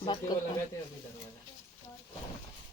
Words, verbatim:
बात करता हूँ।